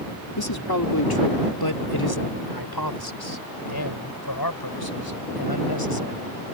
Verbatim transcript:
This is probably true, but it is a hypothesis, and, for our purposes, an unnecessary